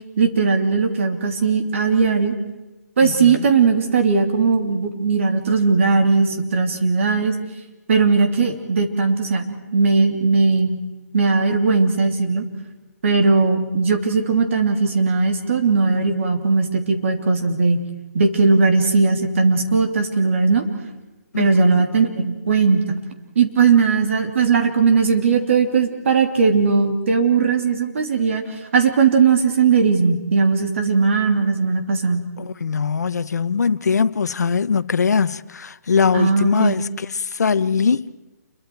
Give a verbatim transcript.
literal de lo que hago casi a diario, pues sí, también me gustaría como bu- mirar otros lugares, otras ciudades, pero mira que de tanto, o sea, me, me, me da vergüenza decirlo, pero yo que soy como tan aficionada a esto, no he averiguado como este tipo de cosas, de, de qué lugares sí aceptan mascotas, qué lugares no, pero ya lo va a tener en cuenta. Y pues nada, esa- pues la recomendación que yo te doy, pues para que no te aburras y eso, pues sería, ¿hace cuánto no haces senderismo? Digamos esta semana, la semana pasada. Uy, no, ya lleva un buen tiempo, ¿sabes? No creas. La Ah, ok. última vez que salí.